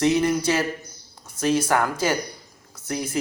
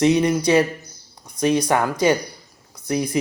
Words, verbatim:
สี่หนึ่งเจ็ด สี่สามเจ็ด สี่